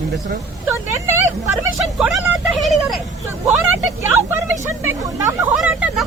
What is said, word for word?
So ನಿನ್ನೆ permission ಕೊಡಲ್ಲ ಅಂತ ಹೇಳಿದ್ದಾರೆ. ಹೋರಾಟಕ್ಕೆ ಯಾವ ಪರ್ಮಿಷನ್ ಬೇಕು? ನಮ್ಮ ಹೋರಾಟ